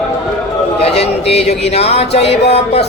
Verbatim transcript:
यजन्ते योगिना चैव